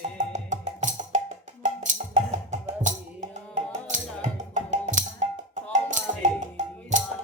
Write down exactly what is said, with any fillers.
(no speech)